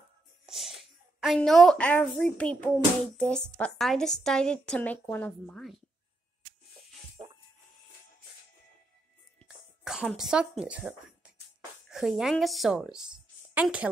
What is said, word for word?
I know every people made this, but I decided to make one of mine. Kampsagneshund, Hyangosaurus, and Killer.